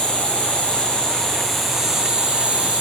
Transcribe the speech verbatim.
(no speech)